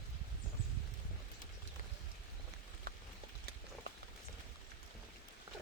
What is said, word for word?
(no speech)